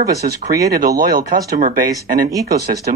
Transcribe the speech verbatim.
services created a loyal customer base and an ecosystem